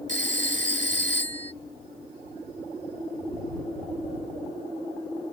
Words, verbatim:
(no speech)